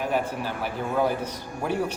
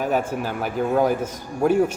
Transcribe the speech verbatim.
That's in them. Like, you're really just, what do you expect?